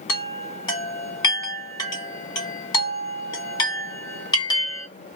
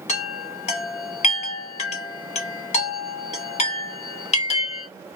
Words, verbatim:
(no speech)